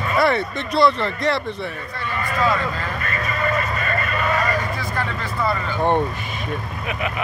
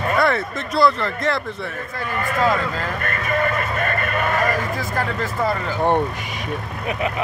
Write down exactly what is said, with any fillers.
Hey, Big Georgia, gap his ass. It ain't even started, man. It just got to be started up. Oh, shit.